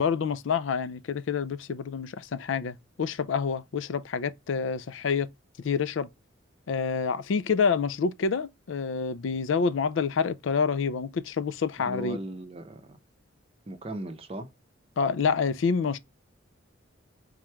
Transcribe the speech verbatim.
برضه مصلحة يعني، كده كده البيبسي برضه مش أحسن حاجة. واشرب قهوة، واشرب حاجات آه، صحية كتير. اشرب آه، في كده مشروب كده آه، بيزود معدل الحرق بطريقة رهيبة، ممكن تشربه الصبح على اللي هو الريق. المكمل، صح؟ اه لا، في مش...